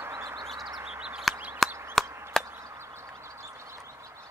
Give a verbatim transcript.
(no speech)